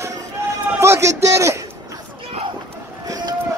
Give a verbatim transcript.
Fucking did it!